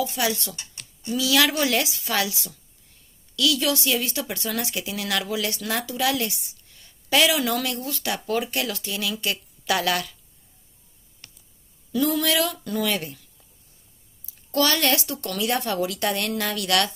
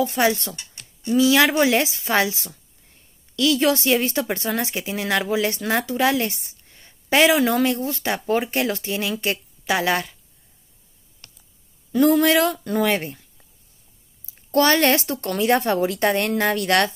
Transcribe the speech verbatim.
falso. Mi árbol es falso. Y yo sí he visto personas que tienen árboles naturales, pero no me gusta porque los tienen que talar. Número nueve. ¿Cuál es tu comida favorita de Navidad?